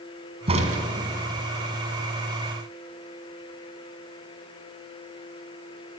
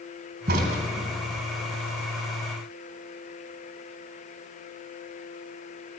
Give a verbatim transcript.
(no speech)